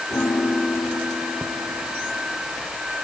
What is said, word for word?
(no speech)